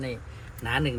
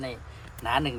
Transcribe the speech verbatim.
นี่หนาหนึ่ง